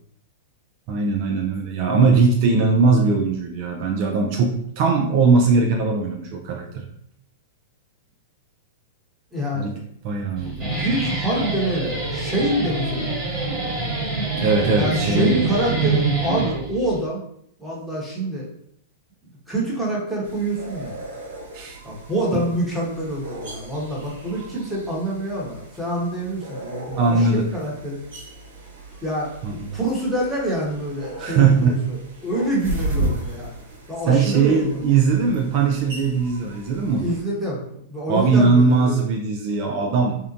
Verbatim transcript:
Aynen aynen öyle ya. Ama Rick de inanılmaz bir oyuncuydu ya. Bence adam çok tam olması gereken adam oynamış o karakteri. Yani Rick bayağı iyiydi. Rick harbiden öyle. Şey de mesela. Evet evet Yani şey. şey karakteri abi o adam vallahi şimdi kötü karakter koyuyorsun ya. Ya bu adam mükemmel oynuyor. Vallahi bak bunu kimse anlamıyor ama sen anlayabilirsin. Yani. Şey Anladım. karakteri. Ya kurusu derler yani böyle şey kurusu. Öyle güzel oynuyor ya. Ya Sen aşırı şeyi izledin mi? Punisher diye bir dizi var. İzledin mi onu? izledim. Ve o Abi yüzden inanılmaz bir dizi ya. Adam